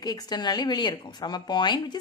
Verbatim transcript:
externally வெளியே இருக்கும் from a point which is